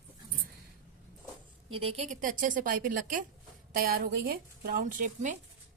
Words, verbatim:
ये देखिए कितने अच्छे से पाइपिंग लग के तैयार हो गई है राउंड शेप में।